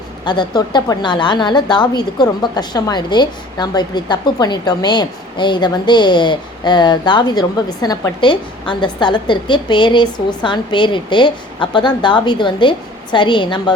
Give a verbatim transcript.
அதை தொட்ட பண்ணால். அதனால் தாவீதுக்கு ரொம்ப கஷ்டமாயிடுது, நம்ம இப்படி தப்பு பண்ணிட்டோமே. இதை வந்து தாவீது ரொம்ப விசனப்பட்டு அந்த ஸ்தலத்திற்கு பேரே சூசான் பேரிட்டு, அப்போ தான் தாவீது வந்து சரி நம்ம